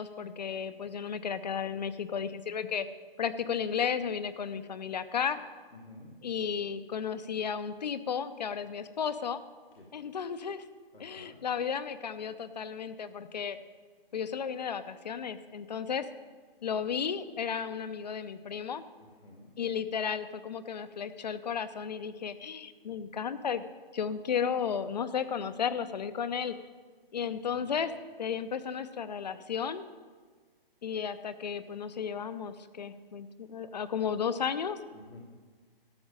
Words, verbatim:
porque, pues, yo no me quería quedar en México. Dije: "Sirve que practico el inglés", me vine con mi familia acá, y conocí a un tipo que ahora es mi esposo. Que Entonces, ajá. la vida me cambió totalmente porque, pues, yo solo vine de vacaciones. Entonces, lo vi, era un amigo de mi primo, Ujú. y literal fue como que me flechó el corazón y dije: "Me encanta, yo quiero, no sé, conocerlo, salir con él". Y entonces, de ahí empezó nuestra relación y hasta que, pues, no sé, llevamos, ¿qué? veintinueve, ah, como dos años. Ujú.